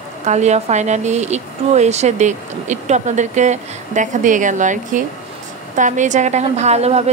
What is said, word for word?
কালিয়া finally একটু এসে দেখ একটু আপনাদেরকে দেখা দিয়ে গেল আর কি। তো আমি এই জায়গাটা এখন ভালোভাবে